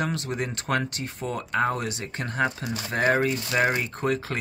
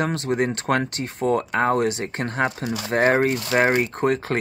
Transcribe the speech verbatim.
Within twenty-four hours. It can happen very, very quickly.